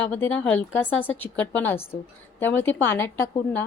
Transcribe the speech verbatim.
त्यामध्ये ना हलकासा असा चिकटपणा असतो, त्यामुळे ते पाण्यात टाकून ना